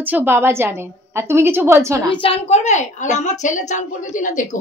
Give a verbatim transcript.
বাবা জানে, আর তুমি কিছু বলছো না। তুমি চান করবে আর আমার ছেলে চান করবে কিনা দেখো।